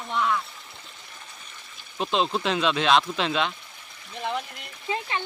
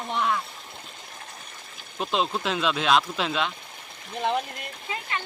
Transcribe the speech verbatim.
কত কত হেন যা দে হাত কত হেন যা